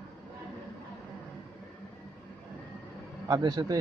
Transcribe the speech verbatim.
আদেশে